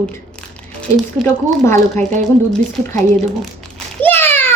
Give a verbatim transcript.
এই বিস্কুটটা খুব ভালো খাই, তাই এখন দুধ বিস্কুট খাইয়ে দেবো।